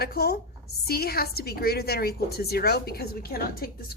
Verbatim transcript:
See has to be greater than or equal to zero because we cannot take the